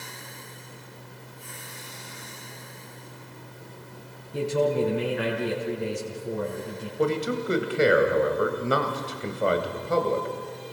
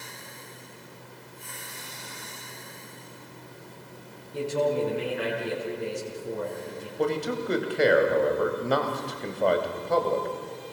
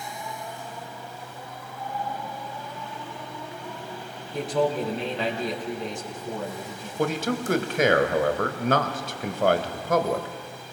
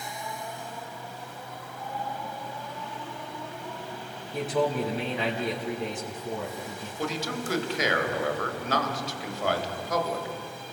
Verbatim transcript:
He had told me the main idea three days before. What he took good care, however, not to confide to the public